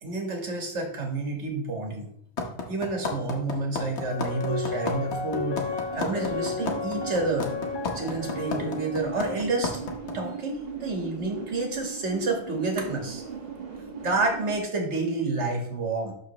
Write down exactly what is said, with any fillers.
Indian culture is the community bonding. Even the small moments like the neighbors sharing the food, families visiting each other, children playing together, or elders talking in the evening creates a sense of togetherness that makes the daily life warm.